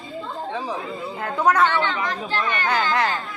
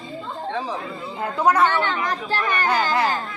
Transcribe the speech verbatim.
তোমার হ্যাঁ হ্যাঁ